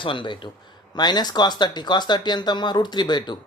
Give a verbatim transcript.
one by two minus cos thirty cos thirty ఎంతమ్మా root three by two